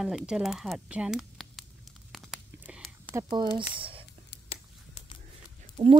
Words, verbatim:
Jalahad dyan. Tapos, umul